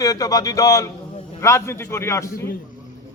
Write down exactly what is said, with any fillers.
জাতীয়তাবাদী দল রাজনীতি করে আসছে।